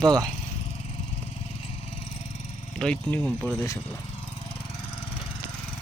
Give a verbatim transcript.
बघा राईट निघून पडते सगळं.